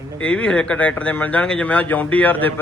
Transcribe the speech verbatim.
ਇਹ ਵੀ ਹਰੇਕ ਟਰੈਕਟਰ ਦੇ ਮਿਲ ਜਾਣਗੇ, ਜਿਵੇਂ ਆ ਜੌਂਡੀਆਰ ਦੇ